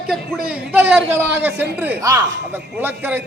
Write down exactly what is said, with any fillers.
இடையர்களாக சென்று அந்த குளக்கரை